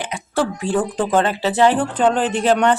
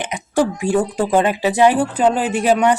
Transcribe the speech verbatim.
এত বিরক্তকর একটা। যাই হোক, চলো এদিকে আমার